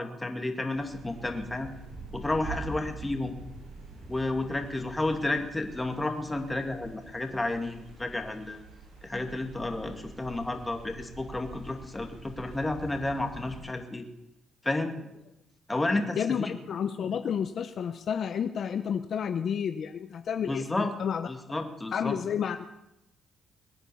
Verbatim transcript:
بتعمل ايه؟ تعمل نفسك مهتم، فاهم؟ وتروح اخر واحد فيهم و- وتركز، وحاول تراجع لما تروح مثلا تراجع حاجات العيانين، تراجع ال- الحاجات اللي انت قر- شفتها النهارده، بحيث بكره ممكن تروح تسال الدكتور طب احنا ليه اعطينا ده ما اعطيناش مش عارف ايه، فاهم؟ اولا انت يا ابني، وبعيدا هتستفيد. عن صعوبات المستشفى نفسها، انت انت مجتمع جديد، يعني انت هتعمل ايه في المجتمع بالظبط ده؟ بالظبط هتعمل ازاي بالظبط. مع